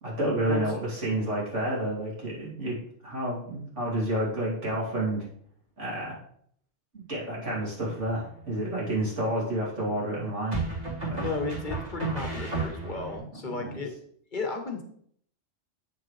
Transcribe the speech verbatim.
I don't really know what the scene's like there though. Like, it, you, how how does your like girlfriend uh get that kind of stuff there? Is it like in stores? Do you have to order it online? Like, No, it's it's pretty popular here as well. oh, So like it nice. it I wouldn't